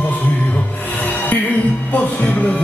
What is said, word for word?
Imposible